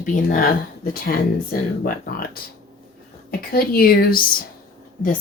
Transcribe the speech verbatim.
be in the, the tens and whatnot. I could use